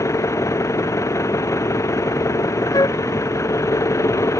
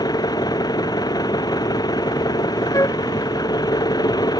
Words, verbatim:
(no speech)